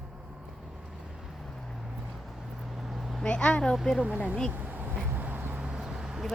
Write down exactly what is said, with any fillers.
May araw pero malamig.